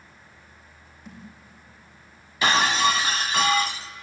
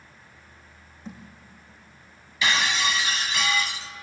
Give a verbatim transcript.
(no speech)